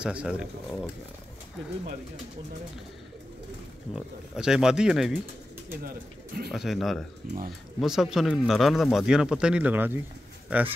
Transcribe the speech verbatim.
अच्छा ये मादी है ना भी अच्छा ये नर है मुझे सब सुन नरा का मादिया ना पता ही नहीं लगना जी।